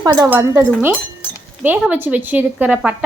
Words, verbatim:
பதம் வந்ததுமே வேக வச்சு வச்சுருக்கிற பட்டை